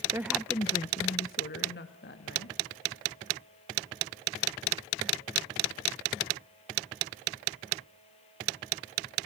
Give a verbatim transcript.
There had been drinking disorder enough that night.